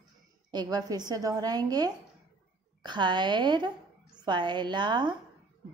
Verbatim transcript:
एक बार फिर से दोहराएंगे। खैर, फैला,